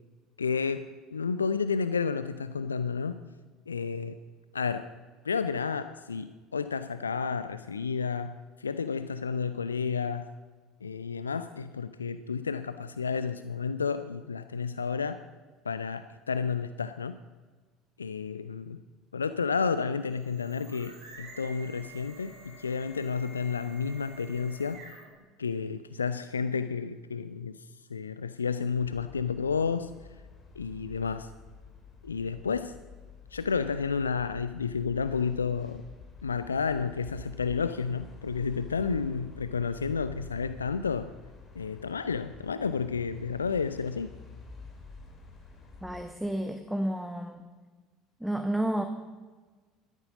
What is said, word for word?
que un poquito tiene que ver con lo que estás contando, ¿no? Eh, a ver, primero que nada, si hoy estás acá recibida, fíjate que hoy estás hablando de colegas eh, y demás, es porque tuviste las capacidades en su momento y las tenés ahora para estar en donde estás, ¿no? Eh, por otro lado, también tenés que entender que es todo muy reciente y que obviamente no vas a tener la misma experiencia que quizás gente que, que se recibe hace mucho más tiempo que vos y demás. Y después, yo creo que estás teniendo una dificultad un poquito marcada en lo que es aceptar elogios, ¿no? Porque si te están reconociendo que sabes tanto, eh, tomalo, tomalo porque de verdad debe ser así. Ay, sí, es como, no, no,